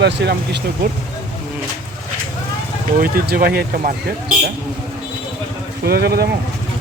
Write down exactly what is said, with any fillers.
শ্রীরামকৃষ্ণপুর ঐতিহ্যবাহী একটা মার্কেট, যেটা কোথায় চলে যাবো?